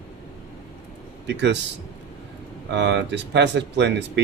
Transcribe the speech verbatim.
because uh, this passage plane is